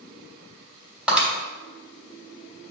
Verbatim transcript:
(no speech)